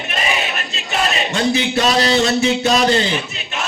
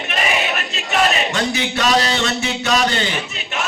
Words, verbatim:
வஞ்சிக்காதே வஞ்சிக்காதே